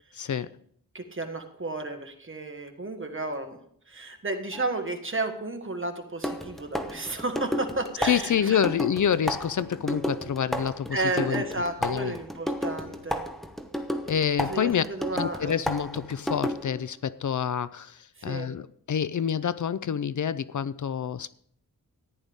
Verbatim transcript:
Sì. Che ti hanno a cuore, perché comunque cavolo dai diciamo che c'è o comunque un lato positivo da questo Sì, sì, io ri io riesco sempre comunque a trovare il lato positivo Eh, in tutto, esatto, quello è no? l'importante. E poi Devi mi ha sempre anche trovare reso molto più forte rispetto a Sì. ehm, e e mi ha dato anche un'idea di quanto s